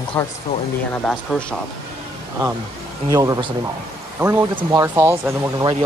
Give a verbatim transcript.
Clarksville, Indiana Bass Pro Shop um, in the old River City Mall. And we're going to look at some waterfalls, and then we're going to ride the